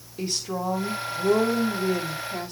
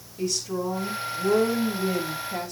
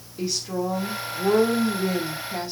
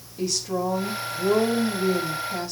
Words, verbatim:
A strong, whirling wind passed